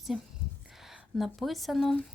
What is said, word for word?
написано